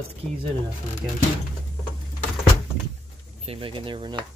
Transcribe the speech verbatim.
Left the keys in enough for me, guys. Came back in there for nothing.